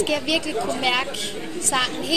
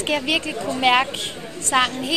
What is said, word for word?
Skal jeg virkelig kunne mærke sangen helt